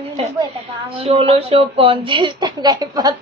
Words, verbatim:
ষোলোশো পঞ্চাশ টাকায় পাতা।